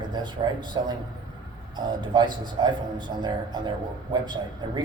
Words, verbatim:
This, right? Selling uh, devices, iPhones on their on their website. They're